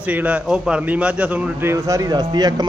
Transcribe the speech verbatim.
Sale ਹੈ ਉਹ ਪਰਲੀ ਮੱਝ ਆ, ਤੁਹਾਨੂੰ ਡਿਟੇਲ ਸਾਰੀ ਦੱਸਦੀ ਹੈ। ਇੱਕ